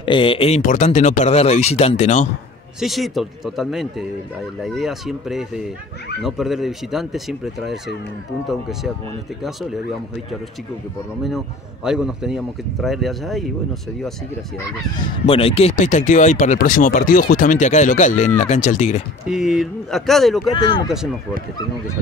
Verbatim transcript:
Eh, era importante no perder de visitante, ¿no? Sí, sí, to totalmente. La, la idea siempre es de no perder de visitante, siempre traerse un punto, aunque sea como en este caso. Le habíamos dicho a los chicos que por lo menos algo nos teníamos que traer de allá y bueno, se dio así, gracias a Dios. Bueno, ¿y qué expectativa hay para el próximo partido justamente acá de local, en la cancha del Tigre? Y acá de local tenemos que hacernos fuertes, tenemos que